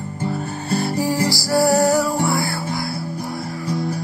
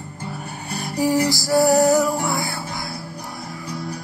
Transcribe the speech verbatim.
You said why